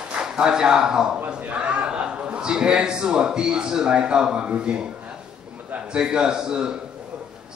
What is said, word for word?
大家好，今天是我第一次来到马鲁地，这个是